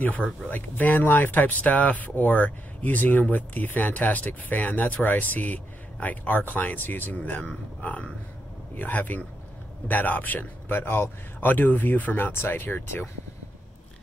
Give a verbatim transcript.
you know, for like van life type stuff, or using them with the Fantastic Fan. That's where I see like our clients using them, um, you know, having that option. But I'll I'll do a view from outside here too.